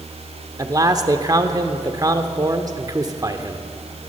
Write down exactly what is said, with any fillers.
At last they crowned him with the crown of thorns and crucified him.